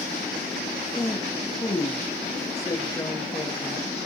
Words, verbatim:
Ooh, ooh, said John Porter.